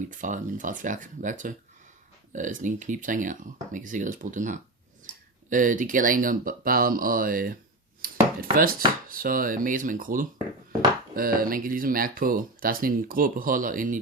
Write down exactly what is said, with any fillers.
Mit far, min fars værk, værktøj. Øh, sådan en knibtang her, man kan sikkert også bruge den her. Øh, det gælder egentlig om, bare om at, øh, at først så øh, mæser man krudtet. Øh, man kan ligesom mærke på, der er sådan en grå beholder inde i